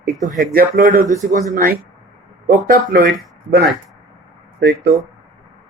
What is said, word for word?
एक तो हेक्साप्लॉइड और दूसरी कौन सी बनाई, ऑक्टाप्लॉइड बनाई। तो एक तो